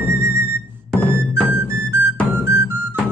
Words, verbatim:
(no speech)